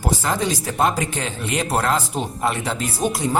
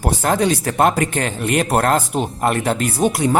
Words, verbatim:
Posadili ste paprike, lijepo rastu, ali da bi izvukli